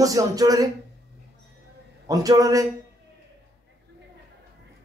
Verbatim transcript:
अंचल अंचल